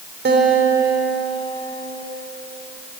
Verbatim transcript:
(no speech)